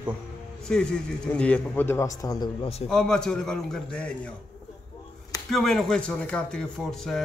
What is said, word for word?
Sì, sì, sì. Quindi sì, è proprio devastante. Oh, ma ci vuole fare un Gardenia. Più o meno queste sono le carte che forse